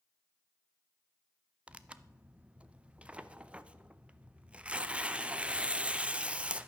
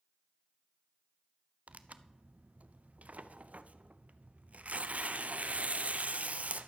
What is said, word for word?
(no speech)